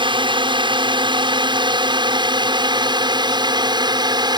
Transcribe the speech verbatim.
(no speech)